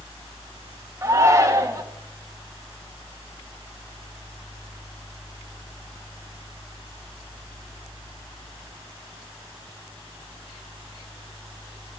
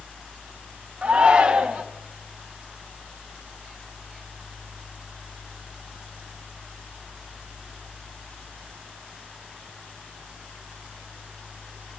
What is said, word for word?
(no speech)